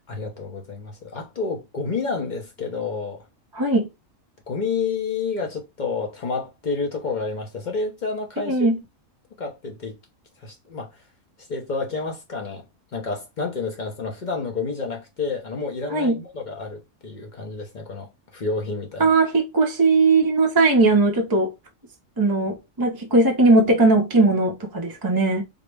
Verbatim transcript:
ありがとうございます。あと、ゴミなんですけど、はい。ゴミがちょっと溜まってるところがありまして、それじゃあの回収ええ、とかってできさし、まあ、していただけますかね。なんか、なんていうんですかね、その普段のゴミじゃなくて、あのもういらないはい。ものがあるっていう感じですね、この不要品みたいな。ああ、引っ越しの際に、あの、ちょっと、あの、まあ、引っ越し先に持っていかない大きいものとかですかね。